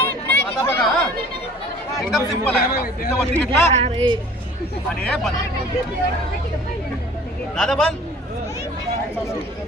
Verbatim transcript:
आता बघा एकदम सिंपल आहे. इथं वरती घेतला आणि हे बंद. दादा बंद.